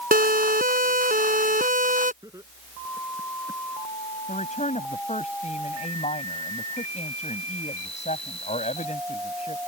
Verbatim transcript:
The return of the first theme in A minor and the quick answer in E of the second are evidences of ship